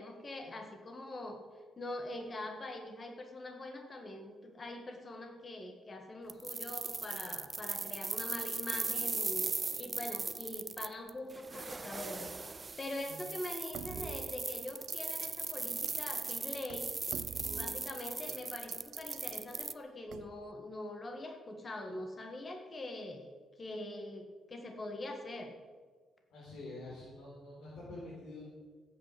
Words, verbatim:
Tenemos que, así como no, en cada país hay personas buenas, también hay personas que, que hacen lo suyo para, para crear una mala imagen y bueno, y pagan justos por pecadores. Pero esto que me dices de, de que ellos tienen esta política que es ley, básicamente me parece súper interesante porque no, no lo había escuchado, no sabía que, que, que se podía hacer. Así es, así no, no, no está permitido